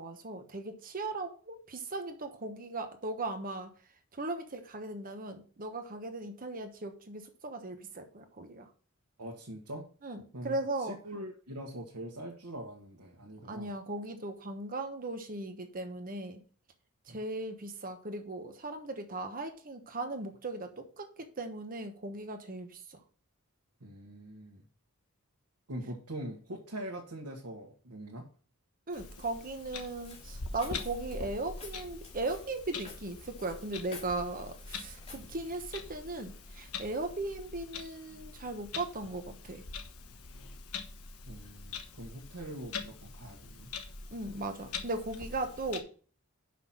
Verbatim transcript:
와서 되게 치열하고 비싸기도 거기가 너가 아마 돌로미티를 가게 된다면 너가 가게 된 이탈리아 지역 중에 숙소가 제일 비쌀 거야 거기가. 아, 진짜? 응. 난 그래서 시골이라서 제일 쌀 줄 알았는데 아니구나. 아니야 거기도 관광 도시이기 때문에 음. 제일 비싸. 그리고 사람들이 다 하이킹 가는 목적이 다 똑같기 때문에 거기가 제일 비싸. 음. 그럼 보통 호텔 같은 데서 묵나? 응, 거기는 나는 거기 에어비앤비 에어비앤비도 있긴 있을 거야. 근데 내가 부킹했을 때는 에어비앤비는 잘 못 봤던 것 같아. 음, 그럼 호텔로 무조건 가야겠네. 응, 맞아. 근데 거기가 또